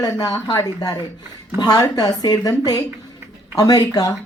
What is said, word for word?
ಹಾಡಿದ್ದಾರೆ. ಭಾರತ ಸೇರಿದಂತೆ ಅಮೆರಿಕ